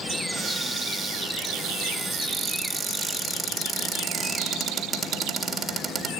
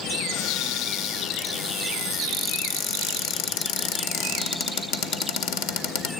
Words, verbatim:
(no speech)